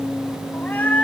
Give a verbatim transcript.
(no speech)